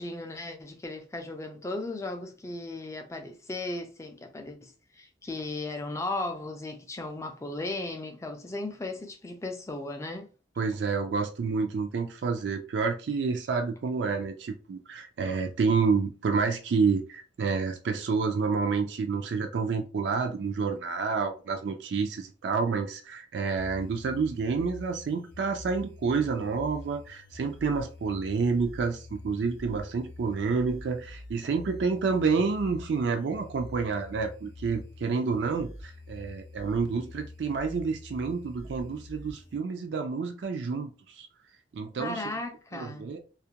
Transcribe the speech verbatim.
né, de querer ficar jogando todos os jogos que aparecessem, que aparec... que eram novos e que tinham alguma polêmica. Você sempre foi esse tipo de pessoa, né? Pois é, eu gosto muito, não tem o que fazer. Pior que sabe como é, né? Tipo, é, tem, por mais que é, as pessoas normalmente não seja tão vinculado no jornal, nas notícias e tal, mas é, a indústria dos games, ela sempre tá saindo coisa nova, sempre tem umas polêmicas, inclusive tem bastante polêmica, e sempre tem também, enfim, é bom acompanhar, né? Porque, querendo ou não, é, é uma indústria que tem mais investimento do que a indústria dos filmes e da música juntos. Então, se você for Caraca! ver,